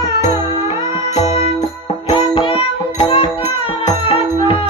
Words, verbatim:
(no speech)